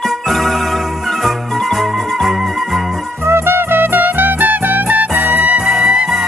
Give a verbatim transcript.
(no speech)